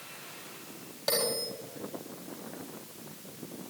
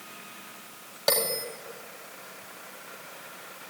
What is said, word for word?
(no speech)